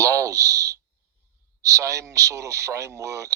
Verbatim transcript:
Lols, same sort of framework